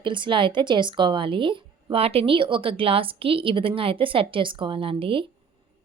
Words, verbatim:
సర్కిల్స్లా అయితే చేసుకోవాలి. వాటిని ఒక గ్లాస్కి ఈ విధంగా అయితే సెట్ చేసుకోవాలండి.